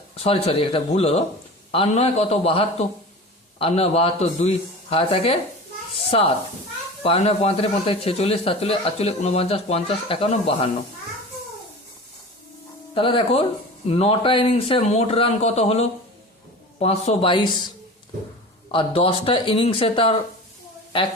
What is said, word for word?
Sorry sorry একটা ভুল হলো, আট নয় কত বাহাত্তর, আট নয় বাহাত্তর, দুই হাতে থাকে সাত, পাঁচ নয় পঁয়ত্রিশ, পঁয়ত্রিশ ছেচল্লিশ, সাতচল্লিশ, আটচল্লিশ, উনপঞ্চাশ, পঞ্চাশ, একান্ন, বাহান্ন। তাহলে দেখো নটা ইনিংসে মোট রান কত হলো পাঁচশো বাইশ, আর দশটা ইনিংসে তার